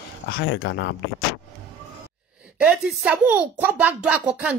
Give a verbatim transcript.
Ahaya Ghana update. It is Samu, come back to Akokan.